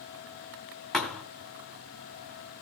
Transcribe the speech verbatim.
(no speech)